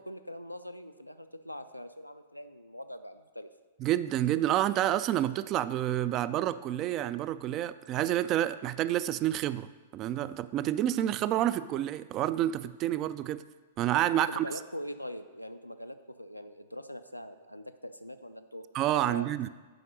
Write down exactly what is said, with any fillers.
جدا جدا. اه انت اصلا لما بتطلع بره الكليه، يعني بره الكليه بتحس ان انت محتاج لسه سنين خبره. طب انت طب ما تديني سنين الخبره وانا في الكليه برضه، انت في التاني برضه كده، انا قاعد معاك خمس. اه عندنا.